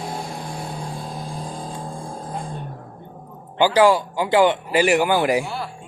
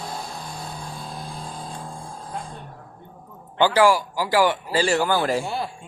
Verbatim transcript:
ของเจ้าของเจ้าได้เลือกกันมาหมดเลย